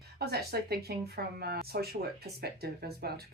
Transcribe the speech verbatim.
I was actually thinking from a social work perspective as well, to